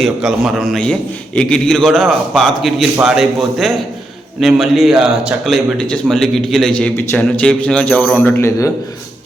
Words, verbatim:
యొక్క అలమార ఉన్నాయి. ఈ కిటికీలు కూడా పాత కిటికీలు పాడైపోతే నేను మళ్ళీ ఆ చెక్కలు అవి పెట్టించేసి మళ్ళీ కిటికీలు అవి చేయించాను. చేయించిన కానీ ఎవరు ఉండట్లేదు.